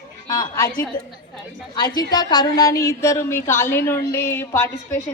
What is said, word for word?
అజిత్ అజిత కరుణ అని ఇద్దరు మీ కాలనీ నుండి పార్టిసిపేషన్